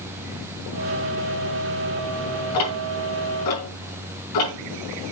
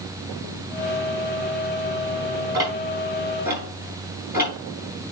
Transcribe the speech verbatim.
(no speech)